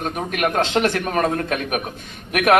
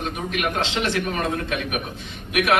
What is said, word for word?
ದುಡ್ಡಿಲ್ಲ ಅಂದ್ರೆ ಅಷ್ಟೆಲ್ಲ ಸಿನಿಮಾ ಮಾಡೋದನ್ನ ಕಲಿಬೇಕು. ಬಿಕಾಸ್